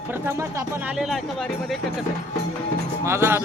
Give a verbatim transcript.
प्रथमच आपण आलेला एका वारीमध्ये का कसं? माझा